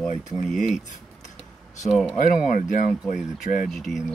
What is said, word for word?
July twenty-eighth. So I don't want to downplay the tragedy in